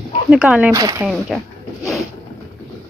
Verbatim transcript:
निकालें पत्ते इनके।